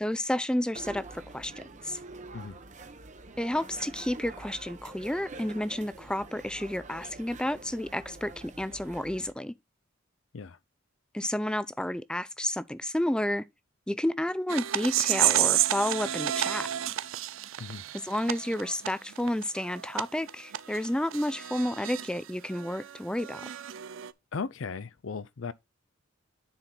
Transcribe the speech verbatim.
those sessions are set up for questions. Mhm. It helps to keep your question clear and mention the crop or issue you're asking about so the expert can answer more easily. Yeah. If someone else already asked something similar, you can add more detail or follow up in the chat. Mhm. As long as you're respectful and stay on topic, there's not much formal etiquette you can work to worry about. Okay. Well, that